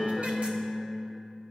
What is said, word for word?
(no speech)